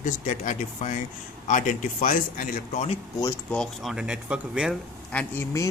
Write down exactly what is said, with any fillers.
that identify, identifies an electronic post box on the network where an email